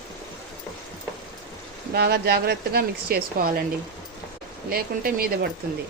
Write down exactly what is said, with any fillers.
బాగా జాగ్రత్తగా మిక్స్ చేసుకోవాలండి, లేకుంటే మీద పడుతుంది.